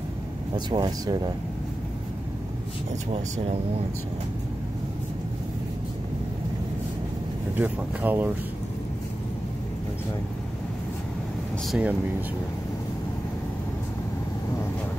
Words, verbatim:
That's why I said I. That's why I said I wanted some. They're different colors. Everything. You can see them easier. Oh,